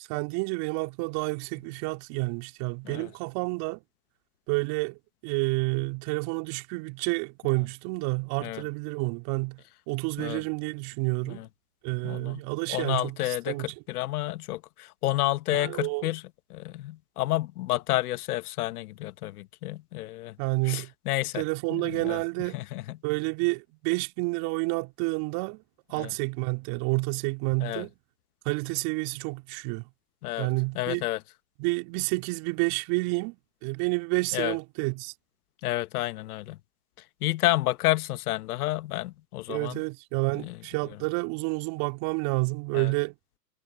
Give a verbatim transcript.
Sen deyince benim aklıma daha yüksek bir fiyat gelmişti ya. Benim Evet. kafamda böyle e, telefona düşük bir bütçe koymuştum da Evet. arttırabilirim onu. Ben otuz Evet. veririm diye düşünüyorum. Evet. E, Onu Adaşı yani çok on altı E'de kıstığım için. kırk bir ama çok on altı E Yani o, kırk bir e, ama bataryası efsane gidiyor tabii ki. E, yani neyse. telefonda Evet. genelde böyle bir beş bin lira oynattığında alt Evet. segmentte ya da orta segmentte Evet. kalite seviyesi çok düşüyor. Evet. Yani Evet. bir Evet. bir, bir sekiz bir beş vereyim. e, Beni bir beş sene Evet. mutlu etsin. Evet, aynen öyle. İyi, tamam, bakarsın sen daha. Ben o Evet zaman evet ya, ben e, gidiyorum. fiyatlara uzun uzun bakmam lazım. Evet. Böyle